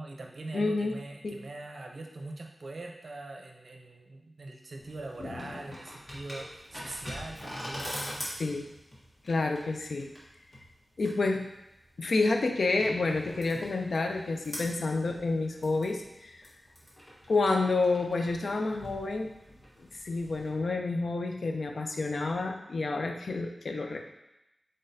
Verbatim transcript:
Y también es algo que Ujú, me que sí. me ha abierto muchas puertas en en en el sentido laboral, en el sentido social también. Sí, claro que sí. Y pues, fíjate que, bueno, te quería comentar de que así pensando en mis hobbies, cuando, pues, yo estaba más joven, sí, bueno, uno de mis hobbies que me apasionaba y ahora que que lo re